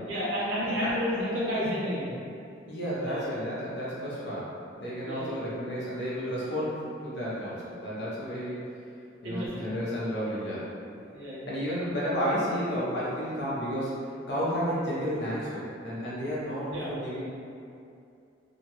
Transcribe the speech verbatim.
Yeah, and, and the animals recognize him again. Yeah, that's right. That's that's best part. They can also Yeah, recognize and they will respond to that also. That that's a very, you know, interesting. generous and lovely. Yeah. Yeah, And yeah, even whenever I see cow, I feel calm because cow have a gentle nature and and they are known for yeah. giving